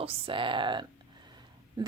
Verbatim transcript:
sad.